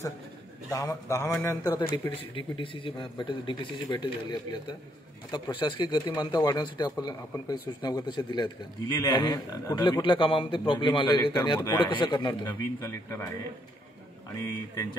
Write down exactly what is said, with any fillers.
Sir दहा दहा महिन्यानंतर आता डीपीडीसी डीपीडीसीची बैठक डीपीसीची बैठक झाली आपली आता आता प्रशासकीय गतिमानता वाढवण्यासाठी आपण आपण काही सूचना वगैरे तशा दिल्या आहेत का? दिलेल्या आहेत. कुठल्या कुठल्या कामामध्ये प्रॉब्लेम आले आणि आता पुढे कसं करणार? नवीन कलेक्टर आहे आणि त्यांच्या